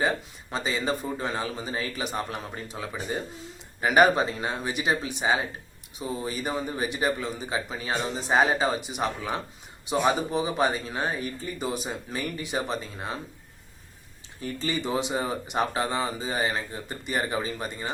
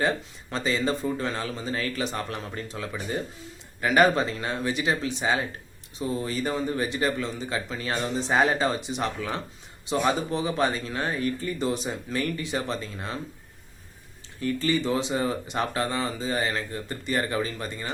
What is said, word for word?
மற்ற எந்த ஃப்ரூட் வேணாலும் வந்து நைட்டில் சாப்பிடலாம் அப்படின்னு சொல்லப்படுது. ரெண்டாவது பார்த்தீங்கன்னா வெஜிடபிள் சேலட். ஸோ இதை வந்து வெஜிடபிளை வந்து கட் பண்ணி அதை வந்து சேலட்டாக வச்சு சாப்பிட்லாம். ஸோ அது போக பார்த்தீங்கன்னா இட்லி தோசை மெயின் டிஷ்ஷாக பார்த்தீங்கன்னா இட்லி தோசை சாப்பிட்டா தான் வந்து எனக்கு திருப்தியாக இருக்குது அப்படின்னு பார்த்தீங்கன்னா